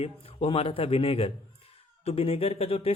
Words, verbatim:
वो हमारा था विनेगर। तो विनेगर का जो टेस्ट